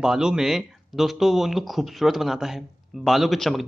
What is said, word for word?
बालों में दोस्तों वो उनको खूबसूरत बनाता है, बालों को चमक